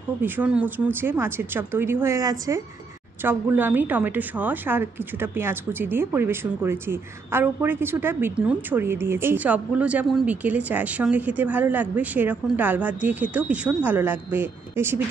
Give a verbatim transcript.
খুব ভীষণ মুচমুচে মাছের চপ তৈরি হয়ে গেছে। চপগুলো আমি টমেটো সস আর কিছুটা পেঁয়াজ কুচি দিয়ে পরিবেশন করেছি, আর ওপরে কিছুটা বিট নুন ছড়িয়ে দিয়েছি। এই চপগুলো যেমন বিকেলে চায়ের সঙ্গে খেতে ভালো লাগবে, সেরকম ডাল ভাত দিয়ে খেতেও ভীষণ ভালো লাগবে। রেসিপিটি